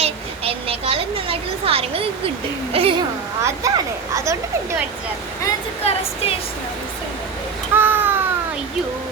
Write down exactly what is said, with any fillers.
എന്നെക്കാളും നന്നായിട്ടുള്ള സാധനങ്ങൾ നിങ്ങൾക്ക് കിട്ടും. അതാണ്, അതുകൊണ്ട് നിന്റെ മനസ്സിലാവും. ആ അയ്യോ